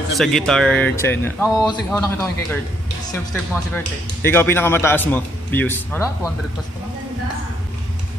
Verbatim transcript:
sa guitar tsena. Oo, sige, oh, nakita ko yung kay Kurt. Same step mo si Kurt eh. Ikaw pinakamataas mo, views? Wala, two hundred plus pa lang.